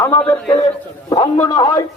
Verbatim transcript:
আমাদেরকে ভঙ্গ না হয়